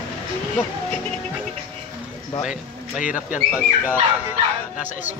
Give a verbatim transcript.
No. May, mahirap yan pagka uh, nasa school.